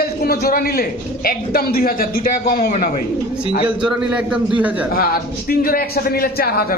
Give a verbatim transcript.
কোনো জোড়া নিলে একদম দুই হাজার, দুই টাকা কম হবে না ভাই। সিঙ্গেল জোড়া নিলে একদম দুই হাজার, হ্যাঁ, আর তিন জোড়া একসাথে নিলে চার হাজার।